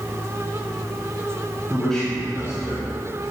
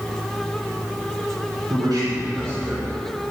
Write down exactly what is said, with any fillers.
Du bist